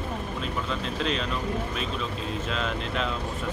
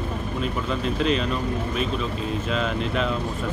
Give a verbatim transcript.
una importante entrega, ¿no? Un vehículo que ya anhelábamos hace